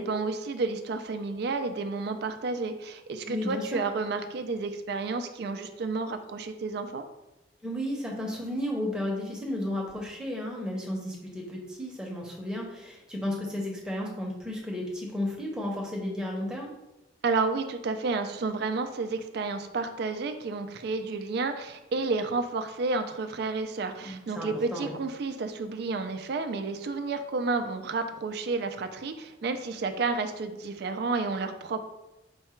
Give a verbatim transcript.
dépend aussi de l'histoire familiale et des moments partagés. Est-ce que Oui, toi, bien tu sûr. as remarqué des expériences qui ont justement rapproché tes enfants? Oui, certains souvenirs ou périodes difficiles nous ont rapprochés, hein, même si on se disputait petits, ça je m'en souviens. Tu penses que ces expériences comptent plus que les petits conflits pour renforcer des liens à long terme? Alors oui, tout à fait, hein, ce sont vraiment ces expériences partagées qui vont créer du lien et les renforcer entre frères et sœurs. C'est Donc les important, petits oui. conflits, ça s'oublie en effet, mais les souvenirs communs vont rapprocher la fratrie, même si chacun reste différent et ont leur propre